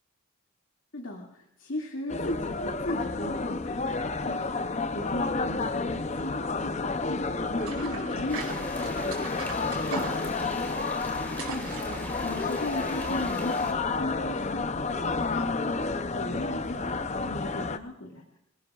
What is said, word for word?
是的，其实自己给自己留有一个空间，比如说让他在自己的兴趣爱好上面有所积累，比如说他喜欢呃看书，那么对于这些没有时间的呃少年们，我们也可以把他给拉回来。